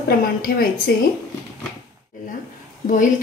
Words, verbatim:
प्रमाण ठेवायचे. त्याला बॉईल